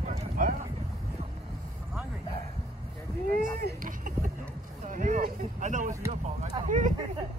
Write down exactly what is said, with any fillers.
I know it's your fault. I know.